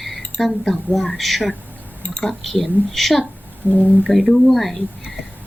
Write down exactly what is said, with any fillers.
ต้องตอบว่า shot แล้วก็เขียน shot งงไปด้วย